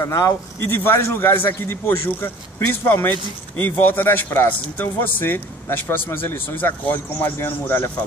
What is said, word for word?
canal e de vários lugares aqui de Pojuca, principalmente em volta das praças. Então você, nas próximas eleições, acorde, como o Adriano Muralha falou.